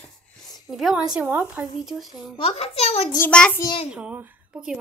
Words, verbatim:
你不要玩先，我要拍video先。我要看见我鸡巴先。哦，不可以玩。